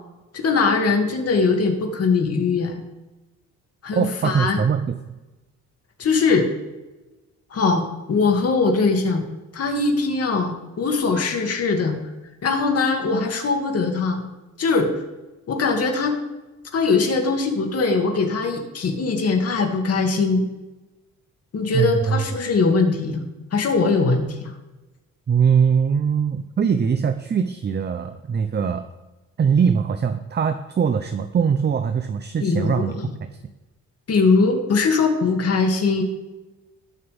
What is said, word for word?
这个男人真的有点不可理喻耶，很哦，发生了什么烦。事情？就是好，我和我对象，他一天啊无所事事的，然后呢，我还说不得他，就是我感觉他他有些东西不对，我给他一提意见，他还不开心。你觉得他是不是有问题呀？还是我有问题啊？你可以给一下具体的那个案例吗？好像他做了什么动作，还是什么事比情让你不如啊，开心？比如不是说不开心，